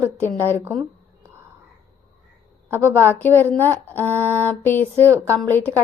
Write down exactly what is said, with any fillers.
വൃത്തി ഉണ്ടായിരിക്കും. അപ്പോൾ ബാക്കി വരുന്ന പീസ് കംപ്ലീറ്റ്